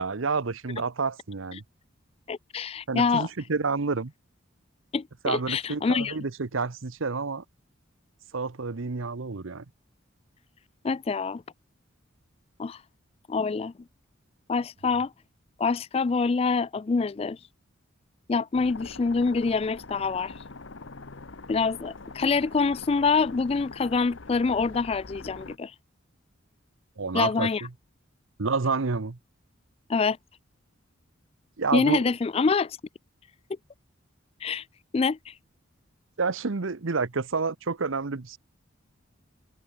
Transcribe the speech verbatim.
Ya, yağ da şimdi atarsın yani. Hani tuzu Ya şekeri anlarım. Mesela böyle köy ama kahveyi de şekersiz içerim ama salata dediğin yağlı olur yani. evet ya. Ah, öyle. Başka başka böyle adı nedir? Yapmayı düşündüğüm bir yemek daha var. Biraz kalori konusunda bugün kazandıklarımı orada harcayacağım gibi. O ne Lazanya. yaparsın? Lazanya mı? Evet. Ya Yeni bu hedefim ama ne? ya şimdi bir dakika sana çok önemli bir